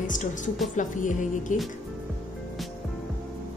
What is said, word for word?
Super fluffy है ये cake.